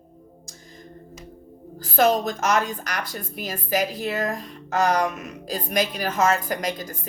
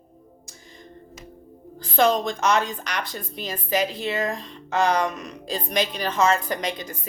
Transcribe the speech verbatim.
So with all these options being set here, um, it's making it hard to make a decision.